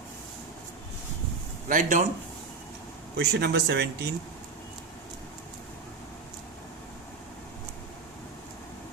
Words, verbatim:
Write down question number seventeen.